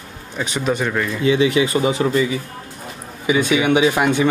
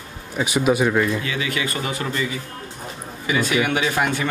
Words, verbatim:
एक सौ दस रुपये की। ये देखिए एक सौ दस रुपये की। फिर इसी के अंदर ये फैंसी में